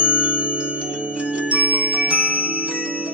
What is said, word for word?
(no speech)